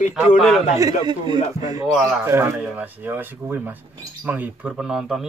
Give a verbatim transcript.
Videone lho tak delok bolak-balik. Walah, ya Mas. Ya wis kuwi Mas. Menghibur penonton